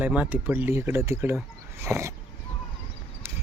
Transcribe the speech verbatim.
माती पडली इकडं तिकडं.